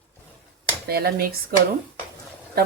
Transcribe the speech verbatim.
याला मिक्स करून